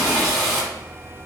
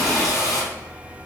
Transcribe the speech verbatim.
(no speech)